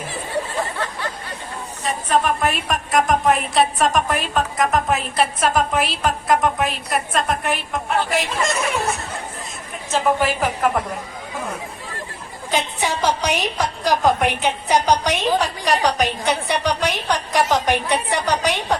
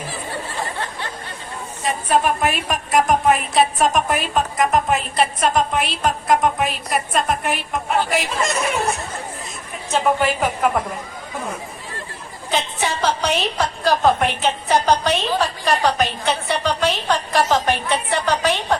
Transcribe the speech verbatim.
कच्चा पपई पक्का पपई, कच्चा पपई पक्का पपई, कच्चा पपई पक्का पपई, कच्चा पपई पपई, कच्चा पपई पक्का पपई, कच्चा पपई पक्का पपई, कच्चा पपई पक्का पपई, कच्चा पपई पक्का पपई, कच्चा पपई